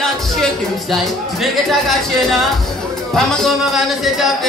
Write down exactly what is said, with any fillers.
Shake him style. Make it a catch na. Pamangoma man set up.